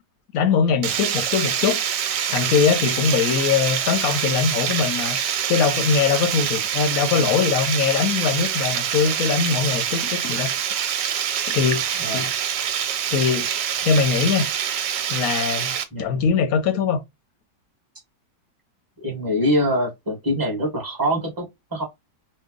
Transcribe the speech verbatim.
đánh mỗi ngày một chút, một chút, một chút. Thằng kia thì cũng bị tấn công trên lãnh thổ của mình mà, chứ đâu có nghe đâu có thua thiệt, đâu có lỗi gì đâu, nghe đánh qua nước ra mà cứ cứ đánh mỗi ngày chút chút gì đâu. Thì à. thì theo mày nghĩ nha, là trận chiến này có kết thúc không? Em nghĩ uh, trận chiến này rất là khó kết thúc, nó không